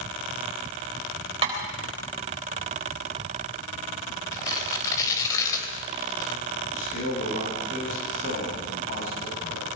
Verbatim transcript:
Scale of one hundred fifty, seven, positive.